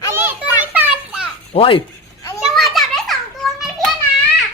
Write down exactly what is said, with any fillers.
อันนี้ตัวนี้ปลาโอ้ย